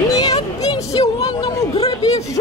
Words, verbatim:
Не пенсионному грабежу.